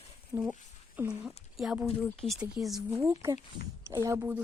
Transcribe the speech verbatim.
Ну, ну, я буду якісь такі звуки, я буду